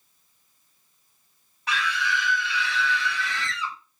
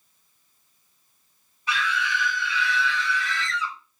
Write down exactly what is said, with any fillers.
(no speech)